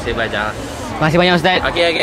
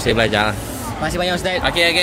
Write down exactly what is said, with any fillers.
Saya baca. Masih banyak Ustaz. Oke, oke.